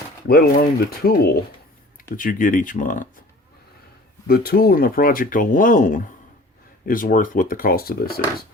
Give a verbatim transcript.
let alone the tool that you get each month. The tool in the project alone is worth what the cost of this is.